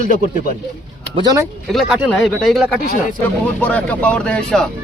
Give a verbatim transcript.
করতে পারি, বুঝো না? এগুলা কাটে না, এই বেটা এগুলা কাটিস না। বহুত বড় একটা পাওয়ার দেয়